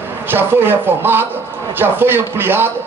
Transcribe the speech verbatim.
já foi reformada, já foi ampliada,